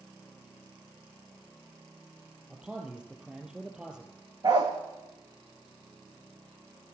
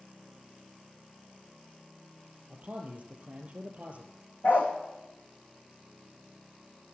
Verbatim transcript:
Upon these, the clams were deposited.